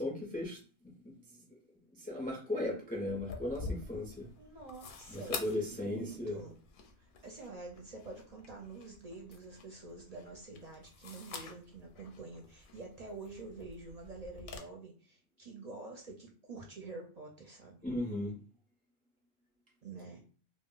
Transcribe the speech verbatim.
som que fez, sei lá, marcou a época, né? Marcou a nossa infância. Nossa. Nossa adolescência. Assim, é, você pode contar nos dedos as pessoas da nossa idade que não viram, que não acompanham. E até hoje eu vejo uma galera jovem que gosta, que curte Harry Potter, sabe? Uhum. Né?